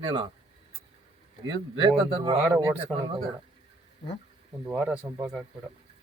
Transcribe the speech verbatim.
ನೀನು ಬೇಕಂತ ಒಂದು ವಾರ ಸಂಪರ್ಕ ಹಾಕ್ಬೇಡ.